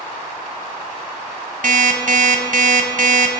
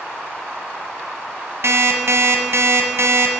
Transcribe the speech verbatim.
(no speech)